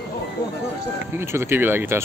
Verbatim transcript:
Nincs oda kivilágítás.